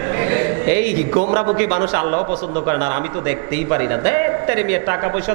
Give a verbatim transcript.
এই গোমরা মুখী মানুষ আল্লাহ পছন্দ করে না, আর আমি তো দেখতেই পারি না। দেখ তেরে মেয়ে টাকা পয়সা